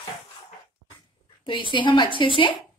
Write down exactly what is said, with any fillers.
तो इसे हम अच्छे से